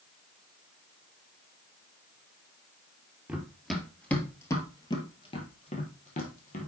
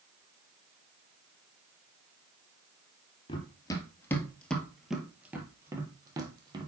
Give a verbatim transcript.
(no speech)